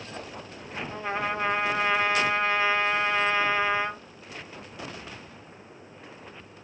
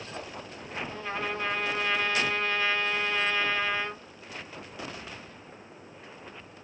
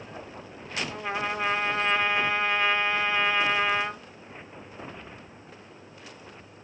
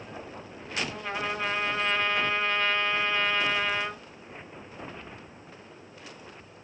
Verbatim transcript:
(no speech)